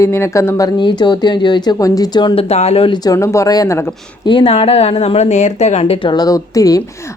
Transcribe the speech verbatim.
നിനക്കെന്നും പറഞ്ഞ് ഈ ചോദ്യം ചോദിച്ച് കൊഞ്ചിച്ചുകൊണ്ടും താലോലിച്ചുകൊണ്ടും പുറകെ നടക്കും. ഈ നാടകമാണ് നമ്മൾ നേരത്തെ കണ്ടിട്ടുള്ളത് ഒത്തിരിയും.